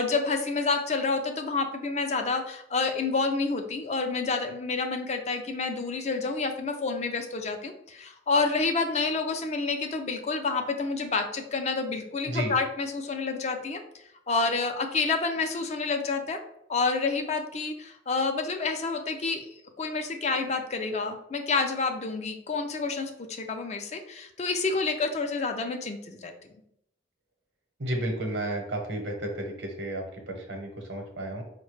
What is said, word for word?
जब हँसी मज़ाक चल रहा होता है तो वहाँ पे भी मैं ज़्यादा अ, इन्वॉल्व नहीं होती और मैं ज़्यादा मेरा मन करता है कि मैं दूर ही चल जाऊँ या फिर मैं फ़ोन में व्यस्त हो जाती हूँ। और रही बात नए लोगों से मिलने की तो बिल्कुल वहाँ पे तो मुझे बातचीत करना तो बिल्कुल ही जी। घबराहट महसूस होने लग जाती है और अ, अकेलापन महसूस होने लग जाता है। और रही बात कि अ, मतलब ऐसा होता है कि कोई मेरे से क्या ही बात करेगा, मैं क्या जवाब दूँगी, कौन से क्वेश्चन्स पूछेगा वो मेरे से, तो इसी को लेकर थोड़ा-सा ज़्यादा मैं चिंतित रहती हूँ। जी, बिल्कुल, मैं काफ़ी बेहतर तरीके से आपकी परेशानी को समझ पाया हूँ।